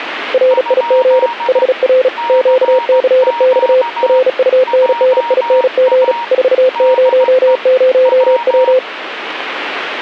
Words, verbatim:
(no speech)